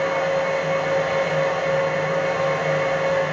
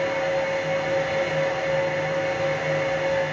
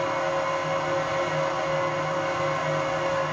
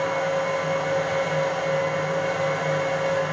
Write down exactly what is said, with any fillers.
(no speech)